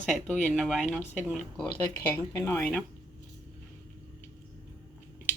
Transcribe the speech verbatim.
ใส่ตู้เย็นเอาไว้เนาะเส้นมันก็จะแข็งไปหน่อยเนาะ